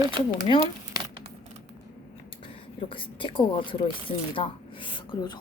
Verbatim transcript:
펼쳐보면 이렇게 스티커가 들어있습니다. 그리고